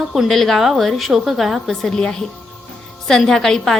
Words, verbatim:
कुंडल गावावर शोककळा पसरली आहे. संध्याकाळी पाच